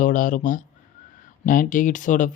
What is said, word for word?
அதோட அருமை நைன்டி கிட்ஸோட